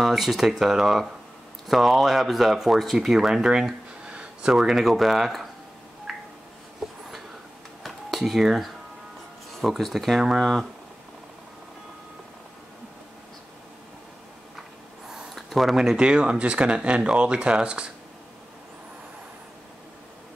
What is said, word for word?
Now let's just take that off. So all I have is that Force G P U rendering. So we're gonna go back to here, focus the camera. So what I'm gonna do, I'm just gonna end all the tasks.